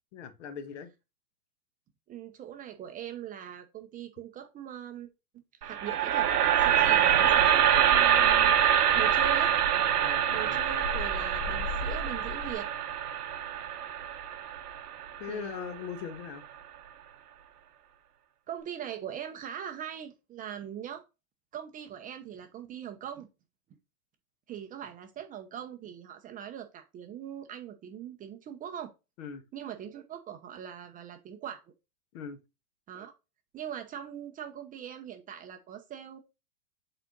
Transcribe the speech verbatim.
Thế à? Làm về gì đấy? Ừm, chỗ này của em là công ty cung cấp, ờm, hạt nhựa kỹ thuật cho các nhà máy sản xuất, ờm, đồ chơi á, À, đồ à. chơi rồi là bình sữa, bình giữ nhiệt. Thế Thì, là ờm, môi trường thế nào? công ty này của em khá là hay, là nhá, công ty của em thì là công ty Hồng Kông. Thì có phải là sếp Hồng Kông thì họ sẽ nói được cả tiếng Anh và tiếng tiếng Trung Quốc không? Ừm, Nhưng mà tiếng Trung Quốc của họ là và là tiếng Quảng. ừm, Đó, nhưng mà trong trong công ty em hiện tại là có sale,